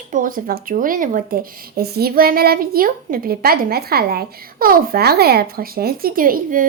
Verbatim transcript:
pour recevoir toutes les nouveautés. Et si vous aimez la vidéo, n'oubliez pas de mettre un like. Au revoir et à la prochaine si Dieu il veut.